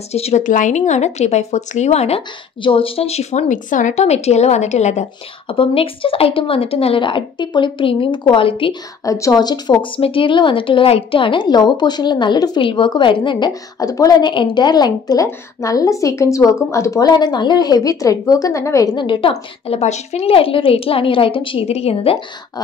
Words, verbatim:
Stitch with lining ആണ്, three by fourth sleeve ആണ്, ജോർജറ്റൺ chiffon mix ആണ് കേട്ടോ മെറ്റീരിയൽ വന്നിട്ടുള്ളത്. അപ്പം നെക്സ്റ്റ് ഐറ്റം വന്നിട്ട് നല്ലൊരു അടിപൊളി premium quality georgette Fox material വന്നിട്ടുള്ള ഒരു ഐറ്റം ആണ്. ലോവർ പോർഷനിൽ നല്ലൊരു ഫിൽ വർക്ക് വരുന്നുണ്ട്, അതുപോലെ തന്നെ എൻറ്റയർ ലെങ്ത്തിൽ നല്ല സീക്വൻസ് വർക്കും അതുപോലെ തന്നെ നല്ലൊരു ഹെവി ത്രെഡ് വർക്കും തന്നെ വരുന്നുണ്ട് കേട്ടോ. നല്ല ബഡ്ജറ്റ് ഫ്രണ്ട്ലി ആയിട്ടുള്ള റേറ്റിലാണ് ഈ ഒരു ഐറ്റം ചെയ്തിരിക്കുന്നത്.